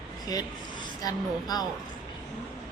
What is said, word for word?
เฮ็ดกันหนูเข้า